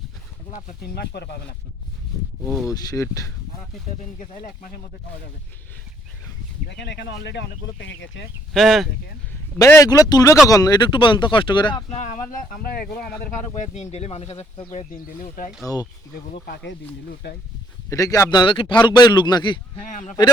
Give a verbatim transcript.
এগুলো আপনার তিন মাস পরে পাবেন আপনি। ও শিট। আর আপনি পেঁপে নিতে চাইলে এক মাসের মধ্যে খাওয়া যাবে। দেখেন এখানে অলরেডি অনেকগুলো পেকে গেছে। হ্যাঁ দেখেন ভাই এগুলো তুলবে কখন? এটা একটু বলুন তো কষ্ট করে। আপনার আমরা আমরা এগুলো আমাদের ফারুক ভাই দিন ডেলি মানুষের কাছে ভাই দিন ডেলি উঠাই। ও যেগুলো পাকে দিন ডেলি উঠাই। এটা কি আপনারা কি ফারুক ভাইয়ের লোক নাকি? হ্যাঁ আমরা